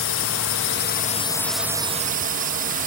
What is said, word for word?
(no speech)